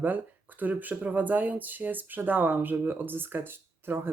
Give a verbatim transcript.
który przeprowadzając się sprzedałam, żeby odzyskać trochę